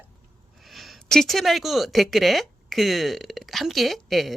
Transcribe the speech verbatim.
지체 말고 댓글에 그 함께 예.